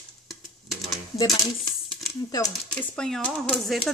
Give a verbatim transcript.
De maíz. De maíz. Então, espanhol, roseta